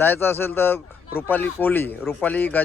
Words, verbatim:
जायचं असेल तर रुपाली कोली रुपाली